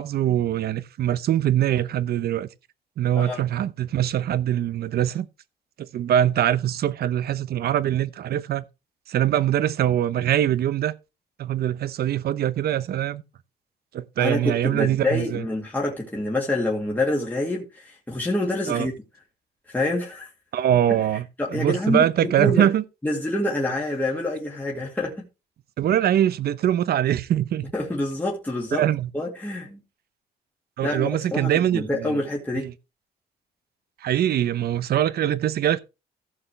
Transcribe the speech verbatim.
حافظه يعني في- مرسوم في دماغي لحد دلوقتي، ان هو اه. تروح لحد تتمشى لحد المدرسة، تاخد بقى انت عارف الصبح حصة العربي اللي انت عارفها، سلام بقى المدرس لو مغايب اليوم ده، تاخد الحصة دي فاضية كده، يا سلام. كانت انا يعني كنت أيام لذيذة بالنسبة بتضايق لي. من حركه ان مثلا لو المدرس غايب يخش لنا مدرس اه. غيره، فاهم؟ اه لا يا بص بقى جدعان، انت سيبونا كلام. نزلوا لنا العاب، اعملوا اي حاجه. سيبونا نعيش بيقتلوا موت عليه. بالظبط بالظبط فعلا. والله. لا اللي هو لا مثلا كان الصراحه دايما كنت متضايق قوي من ال- الحته دي. حقيقي، ما هو بصراحة لك اللي لسه جالك